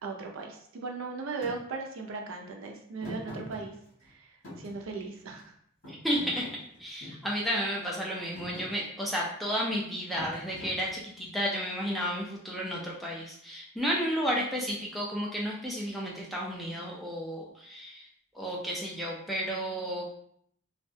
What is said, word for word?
a otro país. Tipo, no, no me veo para siempre acá, ¿entendés? Me veo en otro país siendo feliz. A mí también me pasa lo mismo. Yo me, o sea, toda mi vida, desde que era chiquitita, yo me imaginaba mi futuro en otro país. No en un lugar específico, como que no específicamente Estados Unidos o, o qué sé yo, pero